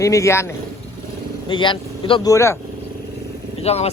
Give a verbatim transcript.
นี่มีกี่อันนี่มีกี่อันพี่ต้มดูด้วยพี่ต้องเอามา